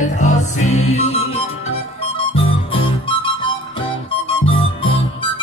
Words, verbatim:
así.